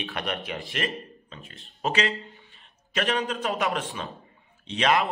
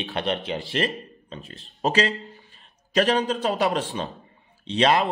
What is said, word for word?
एक हजार चारशे पंचवीस. ओके. त्याच्यानंतर चौथा प्रश्न, या